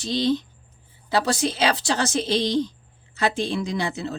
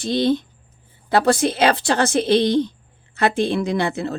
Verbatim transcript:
C. Tapos si F tsaka si A, hatiin din natin ulit.